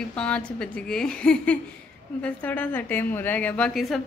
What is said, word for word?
पाँच बज गए बस थोड़ा सा टाइम हो रहा है, बाकी सब